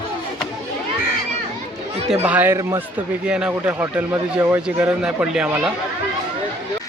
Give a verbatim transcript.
इथे बाहेर मस्तपैकी आहे ना कुठे हॉटेलमध्ये जेवायची गरज नाही पडली आम्हाला.